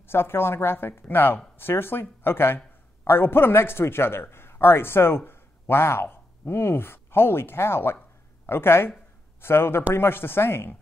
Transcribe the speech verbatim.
South Carolina Graphic? No. Seriously? Okay. All right, we'll put them next to each other. All right, so, wow. Oof. Holy cow. Like, okay. So they're pretty much the same.